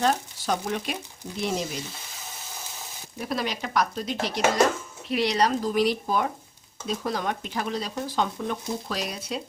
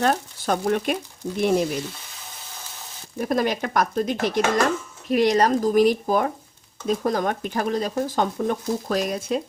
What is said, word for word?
সবগুলোকে দিয়ে নেবেন। দেখুন আমি একটা পাত্র দিয়ে ঢেকে দিলাম, ফিরে এলাম দু মিনিট পর। দেখুন আমার পিঠাগুলো দেখুন সম্পূর্ণ কুক হয়ে গেছে।